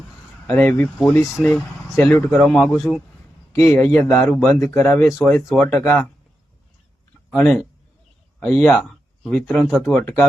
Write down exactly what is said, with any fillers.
અને એવી પોલીસને સેલ્યુટ કરવા માંગુ છું કે અહીંયા દારૂ બંધ કરાવે સો સો ટકા અને અહીંયા વિતરણ થતું અટકાવે.